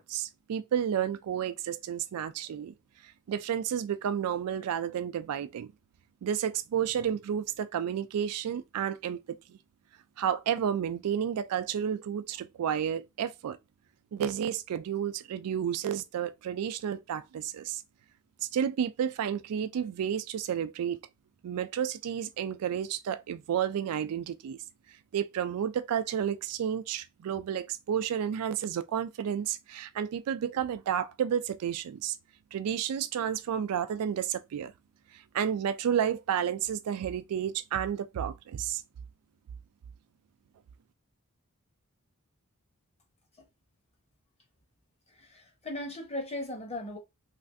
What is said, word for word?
people learn coexistence naturally. Differences become normal rather than dividing. This exposure improves the communication and empathy. However, maintaining the cultural roots require effort. Busy schedules reduces the traditional practices. Still, people find creative ways to celebrate. Metro cities encourage the evolving identities. They promote the cultural exchange, global exposure enhances the confidence, and people become adaptable citizens. Traditions transform rather than disappear, and metro life balances the heritage and the progress. Financial pressure is another